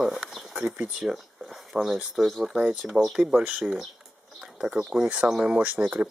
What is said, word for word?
Крепить панель стоит вот на эти болты большие, так как у них самые мощные крепления.